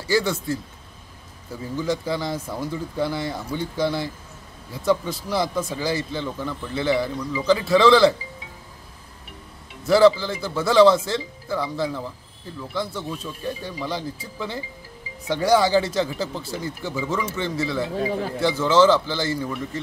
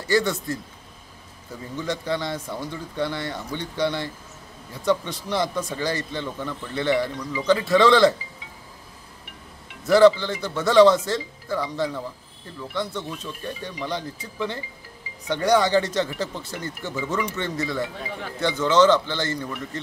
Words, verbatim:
येत असतील तर वेंगुर्ल्यात का नाही, सावंतवाडीत का नाही, आंबोलीत का नाही, ह्याचा प्रश्न आता सगळ्या इथल्या लोकांना पडलेला आहे. आणि म्हणून लोकांनी ठरवलेलं आहे जर आपल्याला इथं बदल हवा असेल तर आमदार नवा. हे लोकांचं घोषवाक्य आहे. ते मला निश्चितपणे सगळ्या आघाडीच्या घटक पक्षांनी इतकं भरभरून प्रेम दिलेलं आहे त्या जोरावर आपल्याला ही निवडणुकी